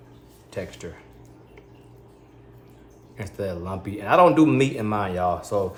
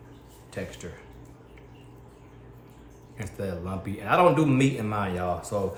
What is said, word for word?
texture instead of lumpy. And I don't do meat in mine, y'all. So